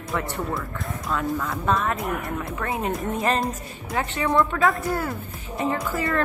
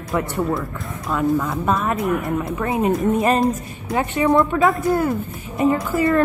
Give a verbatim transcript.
but to work on my body and my brain. And in the end, you actually are more productive and you're clearer